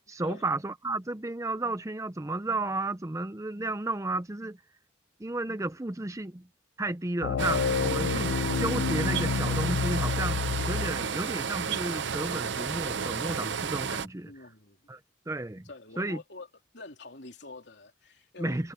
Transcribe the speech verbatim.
手法说啊，这边要绕圈要怎么绕啊，怎么那样弄啊，就是因为那个复制性太低了，那我们去纠结那个小东西，好像有点有点像是舍本逐末、本末倒置这种感觉。嗯，对，所以我我认同你说的，没错。